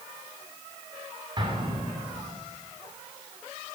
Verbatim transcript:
(no speech)